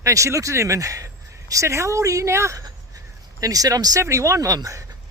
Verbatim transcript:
And she looked at him and she said, how old are you now? And he said, I'm seventy-one, Mum.